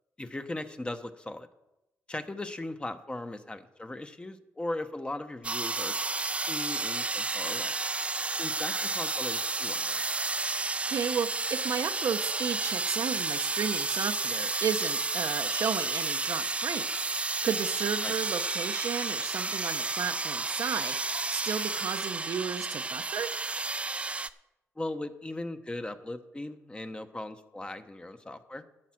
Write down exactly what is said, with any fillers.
if your connection does look solid. Check if the streaming platform is having server issues or if a lot of your viewers are tuning in from far away, since that can cause delays too on there. Okay, well, if my upload speed checks out and my streaming software isn't uh, showing any dropped frames, could the server Right. location or something on the platform side still be causing viewers to buffer? Well, with even good upload speed and no problems flagged in your own software,